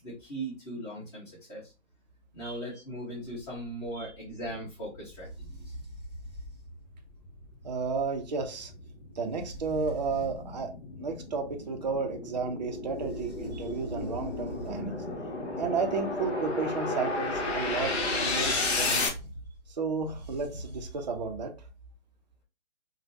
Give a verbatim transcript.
the key to long term success. Now, let's move into some more exam focused strategies. Uh, yes. The next uh, uh, I- next topics will cover exam day strategy, interviews, and long-term plannings. And I think full preparation cycles and lot more important. So let's discuss about that.